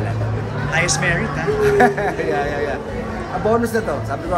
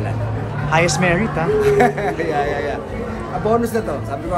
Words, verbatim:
Ayos merit ha? Yeah, yeah, yeah. A bonus na to. Sabi ko